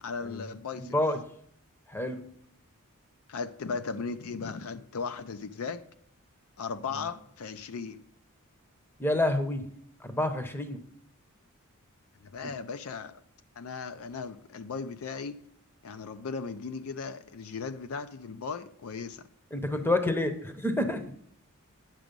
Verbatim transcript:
على البايسبس. باي حلو. خدت بقى تمرينة ايه بقى؟ خدت واحدة زجزاج أربعة في عشرين. يا لهوي أربعة في عشرين. أنا بقى يا باشا أنا أنا الباي بتاعي يعني ربنا مديني كده الجينات بتاعتي في الباي كويسة. أنت كنت واكل إيه؟